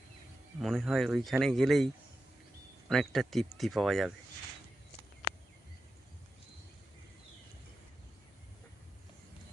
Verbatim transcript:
মনে হয় ওইখানে গেলেই অনেকটা তৃপ্তি পাওয়া যাবে।